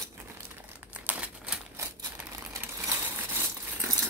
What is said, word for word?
(no speech)